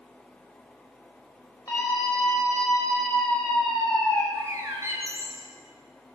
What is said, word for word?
(no speech)